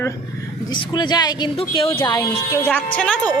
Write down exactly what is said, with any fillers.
স্কুলে যায় কিন্তু কেউ যায়নি, কেউ যাচ্ছে না তো